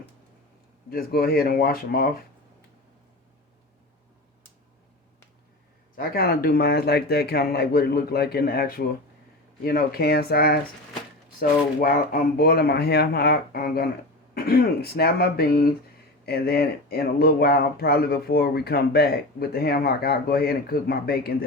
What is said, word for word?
just go ahead and wash them off. So I kind of do mine like that, kind of like what it looked like in the actual, you know, can size. So while I'm boiling my ham hock, I'm gonna snap my beans, and then in a little while, probably before we come back with the ham hock, I'll go ahead and cook my bacon.